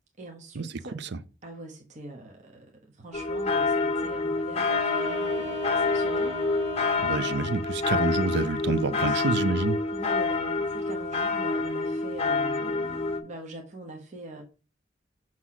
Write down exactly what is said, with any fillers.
Et Oh, c'est ensuite cool ça. ah ouais, c'était, heu, franchement, heu, ça a été un voyage vraiment, heu, exceptionnel. Bah, j'imagine, en plus quarante jours, vous avez eu le temps de voir plein de choses, j'imagine? Ouais, ouais, ouais, beaucoup plus de quarante jours. On a on a fait, hem, bah, au Japon, on a fait, heu